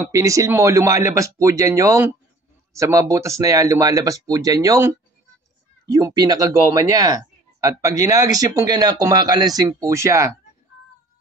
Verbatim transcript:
pinisil mo, lumalabas po dyan yung, sa mga butas na yan, lumalabas po dyan yung, yung pinakagoma niya. At pag ginagis niyo pong gano'n, kumakalansing po siya.